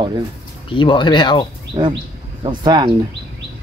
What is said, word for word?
ผีบอกให้ไปเอาเออกับสร้าง